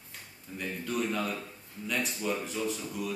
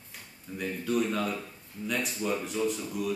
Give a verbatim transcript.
And then you do another, next work is also good.